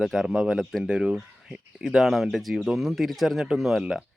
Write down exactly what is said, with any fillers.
കർമ്മഫലത്തിൻ്റെ ഒരു ഇതാണ് അവൻ്റെ ജീവിതം. ഒന്നും തിരിച്ചറിഞ്ഞിട്ടൊന്നുമല്ല.